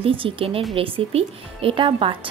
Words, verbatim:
চিকেনের রেসিপি। এটা বাচ্চা